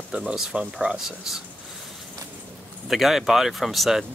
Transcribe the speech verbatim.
the most fun process. The guy I bought it from said